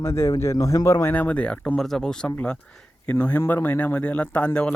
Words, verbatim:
मध्ये म्हणजे नोव्हेंबर महिन्यामध्ये ऑक्टोबरचा पाऊस संपला की नोव्हेंबर महिन्यामध्ये याला ताण द्यावा